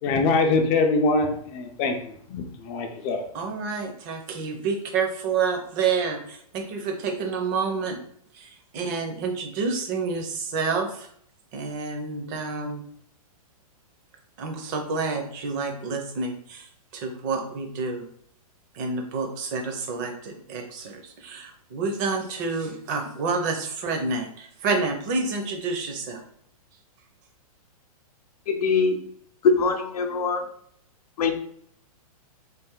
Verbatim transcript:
Grand rising to everyone, and thank you. My mic is up. All right, Taki, be careful out there. Thank you for taking a moment and introducing yourself. And um, I'm so glad you like listening to what we do in the books that are selected excerpts. We're going to, uh, well, that's Frednan. Frednan, please introduce yourself. Good morning, everyone. My